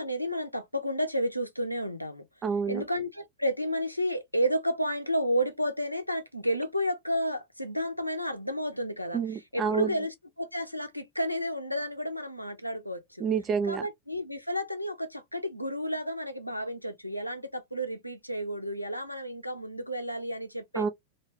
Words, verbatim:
అనేది మనం తప్పకుండా చెవి చూస్తూనే ఉంటాము. అవును. ఎందుకంటే ప్రతి మనిషి ఏదో ఒక పాయింట్‌లో ఓడిపోతేనే తనకి గెలుపు యొక్క సిద్ధాంతమైన అర్థమవుతుంది కదా! హ్మ్. ఎప్పుడు అవును. గెలుస్తూ పోతే అసలు ఆ కిక్ అనేది ఉండదని కూడా మనం మాట్లాడుకోవచ్చు. నిజంగా. కాబట్టి విఫలతని ఒక చక్కటి గురువులాగా మనకి భావించొచ్చు. ఎలాంటి తప్పులు రిపీట్ చేయకూడదు. ఎలా మనం ఇంకా ముందుకు వెళ్ళాలి అని చెప్పే అవ్